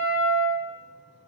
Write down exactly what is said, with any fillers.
(no speech)